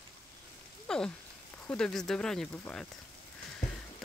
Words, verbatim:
Ну, худо без добра не бывает.